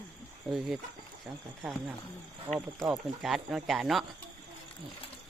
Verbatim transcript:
เออเฮ็ดสังฆทานน่ะอบตเพิ่นจัดเนาะจ้าเนาะ